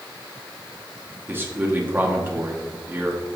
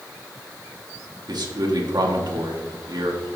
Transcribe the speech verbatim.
this goodly promontory here.